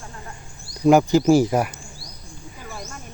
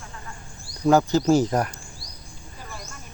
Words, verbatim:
สำหรับคลิปนี้ก็